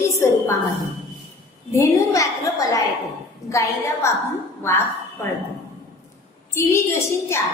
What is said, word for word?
स्वरूपामध्ये धेनुर्व्याघ्र पलायते, गाईला पाहून वाघ पळतो. चिवी जोशींच्या